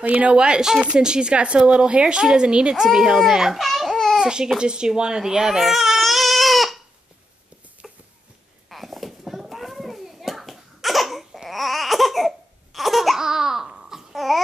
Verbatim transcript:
Well, you know what? She, since she's got so little hair, she doesn't need it to be held in. So she could just do one or the other.